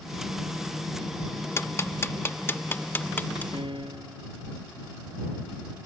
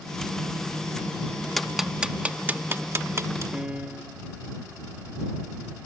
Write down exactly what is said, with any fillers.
(no speech)